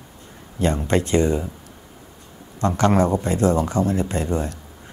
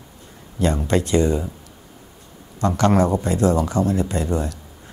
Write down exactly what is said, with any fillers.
อย่างไปเจอบางครั้งเราก็ไปด้วยบางครั้งไม่ได้ไปด้วย